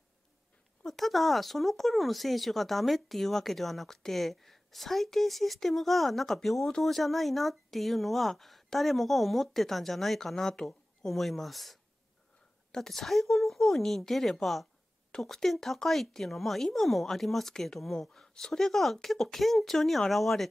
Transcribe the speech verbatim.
まあ、ただ、その頃の選手がダメっていうわけではなくて、採点システムがなんか平等じゃないなっていうのは誰もが思ってたんじゃないかなと思います。だって最後の方に出れば得点高いっていうのはまあ今もありますけれども、それが結構顕著に現れ